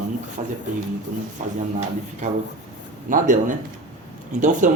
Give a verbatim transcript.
nunca fazia pergunta, não fazia nada e ficava na dela, né? Então o